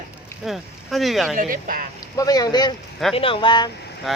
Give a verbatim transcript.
เออเขาสิอย่างนี้บ่เป็นอย่างเด้งพี่น้องว่า